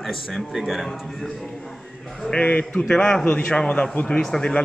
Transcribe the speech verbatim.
è sempre garantita. È tutelato, diciamo, dal punto di vista della